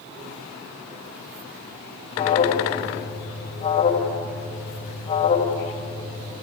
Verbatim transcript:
(no speech)